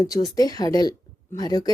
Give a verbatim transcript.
చూస్తే హడల్, మరొక